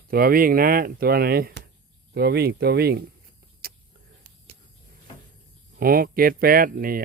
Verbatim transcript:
ตัววิ่งนะตัวไหนตัววิ่งตัววิ่งหกเจ็ดแปดนี่